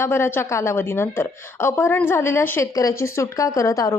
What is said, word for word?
महिनाभराच्या कालावधीनंतर अपहरण झालेल्या शेतकऱ्याची सुटका करत आरोपी